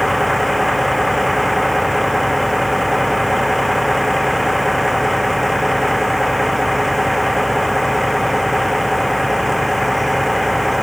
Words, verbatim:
(no speech)